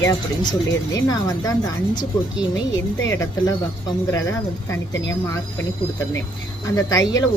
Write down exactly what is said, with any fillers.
அப்படின்னு சொல்லியிருந்தேன். நான் வந்து அந்த அஞ்சு கொக்கியுமே எந்த இடத்துல வைப்போங்கிறத வந்து தனித்தனியாக மார்க் பண்ணி கொடுத்துருந்தேன். அந்த தையலை